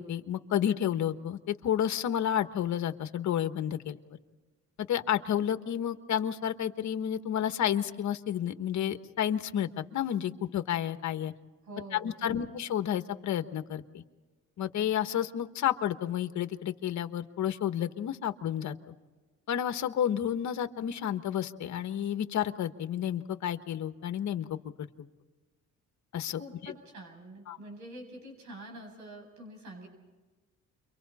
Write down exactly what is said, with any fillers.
ते मग कधी ठेवलं होतं, ते थोडंसं मला आठवलं जातं असं डोळे बंद केल्यावर. मग ते आठवलं, की मग त्यानुसार काहीतरी म्हणजे तुम्हाला सायन्स किंवा सिग्न म्हणजे सायन्स मिळतात ना, म्हणजे कुठं काय आहे, काय आहे. मग हो, त्यानुसार मी ते शोधायचा प्रयत्न करते. मग ते असंच मग सापडतं. मग इकडे-तिकडे केल्यावर थोडं शोधलं, की मग सापडून जातं. पण असं गोंधळून न जाता मी शांत बसते आणि विचार करते, मी नेमकं काय केलं होतं आणि नेमकं कुठं ठेवलं होतं. असं म्हणजे खूपच छान. हां. म्हणजे हे किती छान असं तुम्ही सांगितलं.